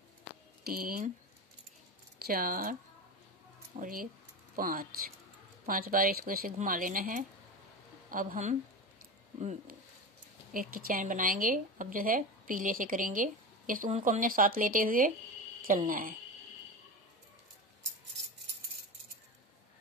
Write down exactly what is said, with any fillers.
तीन, चार और ये पाँच, पांच बार इसको ऐसे घुमा लेना है। अब हम एक की चैन बनाएंगे। अब जो है पीले से करेंगे, इस ऊन को हमने साथ लेते हुए चलना है।